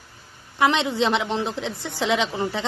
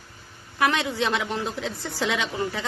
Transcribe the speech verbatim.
কামাই রুজি আমার বন্ধ করে দিচ্ছে, ছেলেরা কোনো টাকা